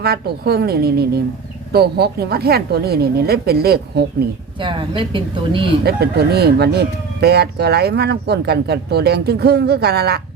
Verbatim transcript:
ว่าตัวเครื่องนี่นี่นี่นี่ตัวหกนี่มาแทนตัวนี้นี่นี่เลยเป็นเลขหกนี่จ้าเลยเป็นตัวนี้เลยเป็นตัวนี้วันนี้แปดก็ไหลมาน้ำก้นกันกับตัวแดงจึงครึ่งคือกันละ